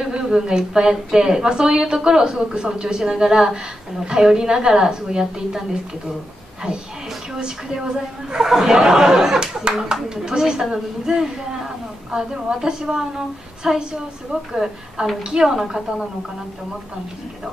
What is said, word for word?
部分がいっぱいあって、まあ、そういうところをすごく尊重しながら、あの頼りながらすごいやっていたんですけど、はい、恐縮でございます。すいません、年下なのに。全然あのあでも私はあの最初すごくあの器用な方なのかなって思ったんですけど、